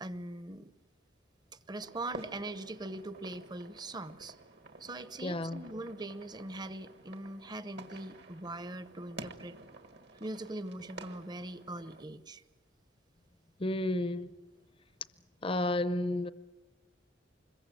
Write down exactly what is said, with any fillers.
and respond energetically to playful songs. So it seems Yeah. the human brain is inherent, inherently wired to interpret musical emotion from a very early age. Hmm. And